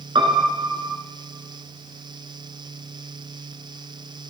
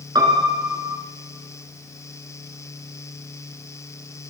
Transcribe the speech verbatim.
(no speech)